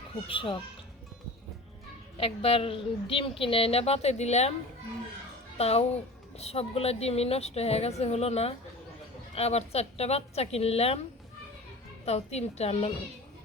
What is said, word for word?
খুব শখ। একবার ডিম কিনে এনে বাতে দিলাম, তাও সবগুলো ডিমই নষ্ট হয়ে গেছে, হলো না। আবার চারটা বাচ্চা কিনলাম, তাও তিনটা